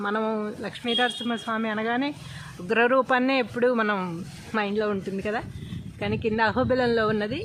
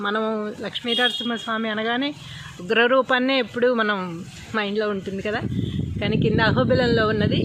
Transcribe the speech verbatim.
మనం లక్ష్మీ నరసింహస్వామి అనగానే ఉగ్రరూపాన్నే ఎప్పుడు మనం మైండ్లో ఉంటుంది కదా, కానీ కింద అహోబిలంలో ఉన్నది